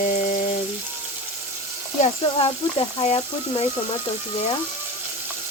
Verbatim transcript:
And yeah, so I put the I put my tomatoes there.